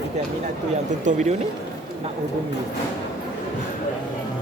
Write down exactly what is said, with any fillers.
Jika minat tu yang tonton video ni, nak hubungi.